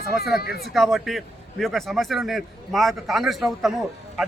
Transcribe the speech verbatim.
సమస్యలు తెలుసు కాబట్టి మీ యొక్క సమస్యలు మా యొక్క కాంగ్రెస్ ప్రభుత్వము